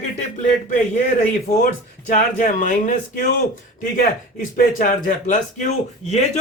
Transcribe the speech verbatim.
Negative plate पे ये रही फोर्स, चार्ज है माइनस क्यू, ठीक है, इस पे चार्ज है प्लस क्यू। ये जो